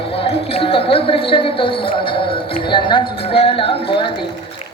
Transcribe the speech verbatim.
किती कठोर परिश्रम येतो यांना जिंकण्याला बळ दे.